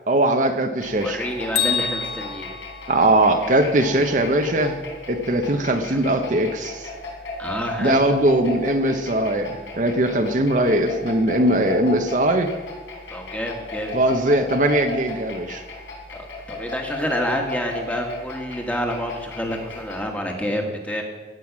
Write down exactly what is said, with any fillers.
اوعى بقى كارت الشاشه. وريني بقى ده اللي احنا مستنيينه. اه كارت الشاشه يا باشا ال ثلاثين خمسين ار تي اكس. اه ده برضه من ام اس اي ثلاثين خمسين من ام ام اس اي. طب جامد جامد. فظيع ثمانية جيجا يا باشا. طب ايه ده هيشغل العاب يعني بقى كل ده على بعضه شغال لك مثلا العاب على كام بتاع؟